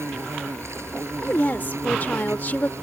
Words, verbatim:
Yes, poor child. She looked